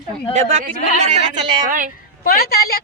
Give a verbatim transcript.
डबा किती पळत आल्या